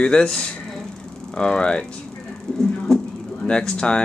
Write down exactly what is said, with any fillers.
Do this? Mm-hmm. Alright. Next time.